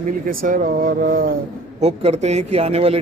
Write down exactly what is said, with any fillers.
मिल के सर, और होप करते हैं कि आने वाले